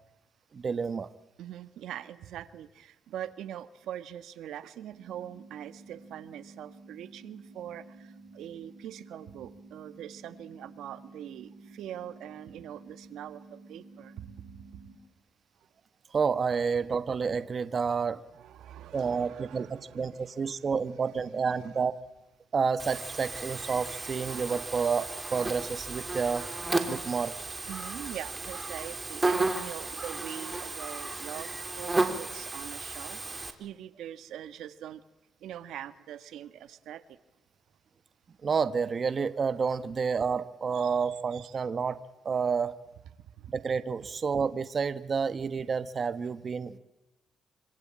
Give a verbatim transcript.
dilemma. Hmm. Yeah, exactly. But you know, for just relaxing at home, I still find myself reaching for a physical book. Uh, there's something about the feel and you know the smell of a paper. Oh, I totally agree. The uh, total experiences is so important, and the uh, satisfactions of seeing your pro- progresses with a bookmark. Hmm. Yeah, precisely. And you know the weight of a loved books on a shelf. E-readers uh, just don't you know have the same aesthetic. No, they really uh, don't. They are uh, functional, not uh, decorative. So, beside the e-readers, have you been